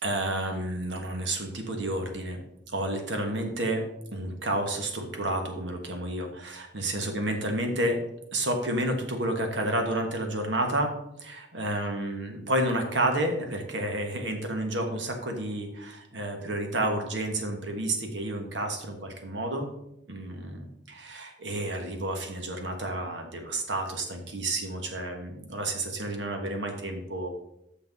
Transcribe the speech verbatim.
Ehm, non ho nessun tipo di ordine. Ho letteralmente un caos strutturato, come lo chiamo io, nel senso che mentalmente so più o meno tutto quello che accadrà durante la giornata, ehm, poi non accade perché entrano in gioco un sacco di, ehm, priorità, urgenze o imprevisti che io incastro in qualche modo, mhmm, e arrivo a fine giornata devastato, stanchissimo, cioè, mhmm, ho la sensazione di non avere mai tempo